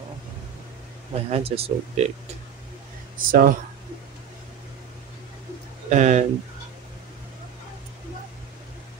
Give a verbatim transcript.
My hands are so big. So, and